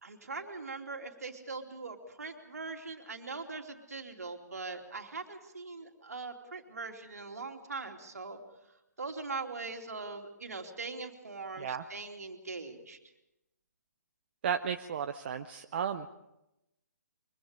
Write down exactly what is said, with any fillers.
I'm trying to remember if they still do a print version. I know there's a digital, but I haven't seen a print version in a long time. So those are my ways of, you know, staying informed, Yeah. staying engaged. That makes a lot of sense. Um,